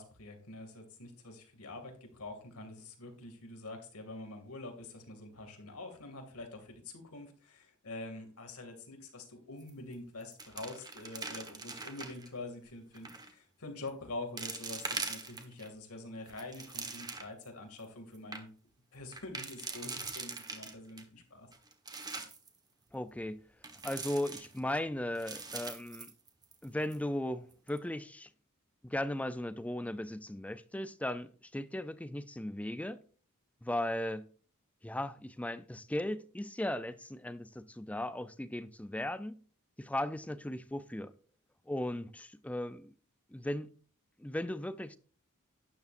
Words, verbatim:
Projekt, ne? Das ist jetzt nichts, was ich für die Arbeit gebrauchen kann. Das ist wirklich, wie du sagst, ja, wenn man mal im Urlaub ist, dass man so ein paar schöne Aufnahmen hat, vielleicht auch für die Zukunft. Ähm, aber es ist halt jetzt nichts, was du unbedingt, weißt, brauchst, äh, oder wo ich unbedingt quasi für, für, für einen Job brauche oder sowas. Das ist natürlich nicht. Also es wäre so eine reine Freizeit-Anschaffung für mein persönliches Wohlbefinden, für meinen persönlichen Spaß. Okay, also ich meine, ähm, wenn du wirklich gerne mal so eine Drohne besitzen möchtest, dann steht dir wirklich nichts im Wege, weil, ja, ich meine, das Geld ist ja letzten Endes dazu da, ausgegeben zu werden. Die Frage ist natürlich, wofür. Und ähm, wenn, wenn du wirklich